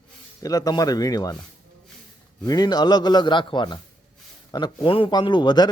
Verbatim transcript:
એટલે તમારે વીણવાના, વીણીને અલગ અલગ રાખવાના, અને કોણું પાંદડું વધારે